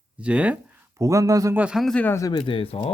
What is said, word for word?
이제 보강간섭과 상쇄간섭에 대해서